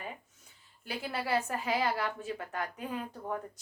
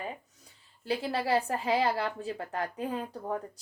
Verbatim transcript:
है, लेकिन अगर ऐसा है, अगर आप मुझे बताते हैं तो बहुत अच्छा